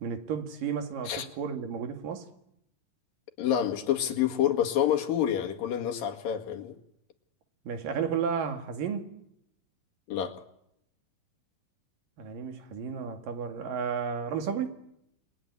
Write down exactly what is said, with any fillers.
من التوب ثلاثة مثلا او التوب أربعة اللي موجودين في مصر؟ لا مش توب ثلاثة و أربعة، بس هو مشهور يعني كل الناس عارفاه، فاهمني. ماشي، اغاني كلها حزين؟ لا. اغاني مش حزينه يعتبر. آه رامي صبري؟